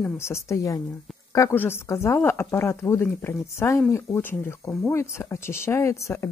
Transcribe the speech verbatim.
состоянию. Как уже сказала, аппарат водонепроницаемый, очень легко моется, очищается.